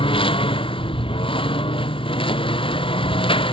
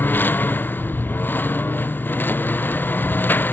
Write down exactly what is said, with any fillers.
(no speech)